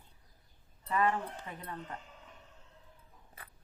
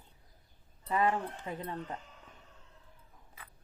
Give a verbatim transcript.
కారం తగినంత,